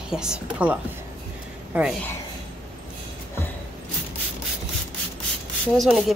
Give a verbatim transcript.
Yes, pull off. All right. I just want to give